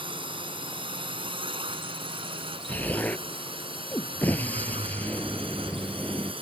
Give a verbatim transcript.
(no speech)